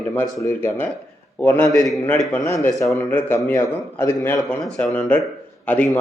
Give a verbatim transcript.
இந்த மாதிரி சொல்லியிருக்காங்க. ஒன்றாம் தேதிக்கு முன்னாடி பண்ணால் அந்த செவன் ஹண்ட்ரட் கம்மியாகும், அதுக்கு மேலே போனால் செவன் ஹண்ட்ரட் அதிகமாக